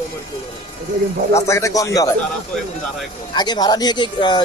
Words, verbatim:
রাস্তাঘাটে কম দাঁড়ায়, আগে ভাড়া নিয়ে কি